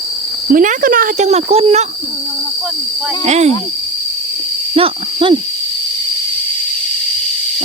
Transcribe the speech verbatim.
มือน้าก็เนาะจังมาก้นเนาะเออเนาะมัน